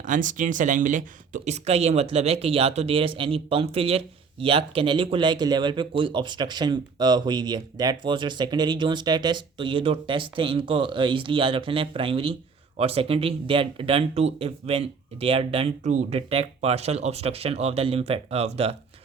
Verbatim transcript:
अनस्ट्रेन्ड saline मिले तो इसका ये मतलब है कि या तो there is any pump failure या कैनेलिकुलाई के लेवल पे कोई ऑब्स्ट्रक्शन हुई हुई है। That was your secondary Jones tight test. तो ये दो टेस्ट थे, इनको ईजिली याद रखना है, प्राइमरी और secondary. They are done to if when they are done to detect partial obstruction of the लिम्फेट of the